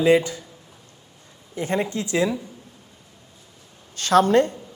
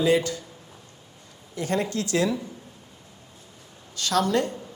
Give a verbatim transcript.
plate, এখানে kitchen, সামনে